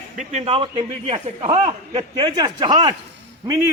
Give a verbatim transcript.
between Dawat and B D S. Kaha, the Tejas Jahaj, mini